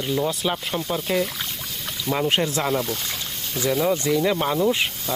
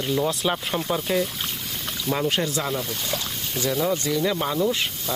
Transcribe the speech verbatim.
loss লাভ সম্পর্কে মানুষের জানাবো, যেন যেই না মানুষ